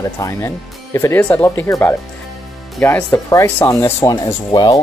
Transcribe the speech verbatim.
at a time in. If it is, I'd love to hear about it. Guys, the price on this one as well